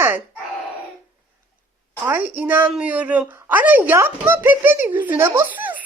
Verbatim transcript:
Ay inanmıyorum. Aren yapma, Pepe'nin yüzüne basıyorsun.